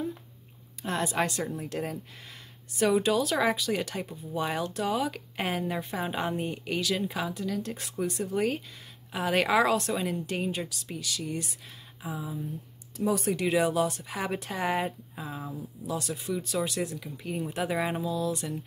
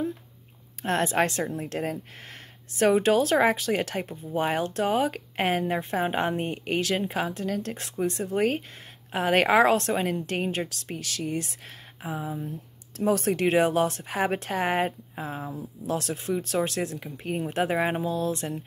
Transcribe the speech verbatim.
uh, as I certainly didn't. So dholes are actually a type of wild dog, and they're found on the Asian continent exclusively. Uh, they are also an endangered species, um, mostly due to loss of habitat, um, loss of food sources, and competing with other animals, and